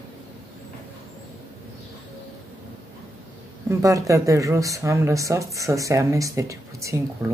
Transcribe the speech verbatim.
În partea de jos am lăsat să se amestece puțin culoarea.